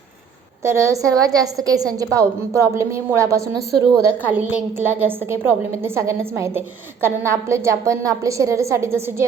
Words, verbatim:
तर सर्वात जास्त केसांचे पाव प्रॉब्लेम हे मुळापासूनच सुरू होतात, खाली लेंथला जास्त काही प्रॉब्लेम येत नाही, सगळ्यांनाच माहीत आहे. कारण आपलं ज्या पण आपल्या शरीरासाठी जसं जे